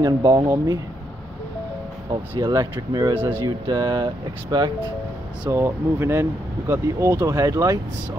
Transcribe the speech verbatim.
and bong on me. Obviously electric mirrors as you'd uh, expect. So moving in, we've got the auto headlights